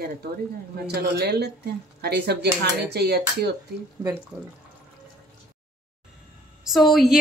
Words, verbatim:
थोड़ी देर चलो ले लेते हैं। हरी सब्जी खानी चाहिए, अच्छी होती है। बिल्कुल। सो so, ये